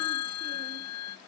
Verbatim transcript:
(no speech)